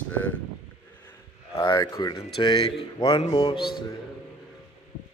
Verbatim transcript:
step. I couldn't take one more step.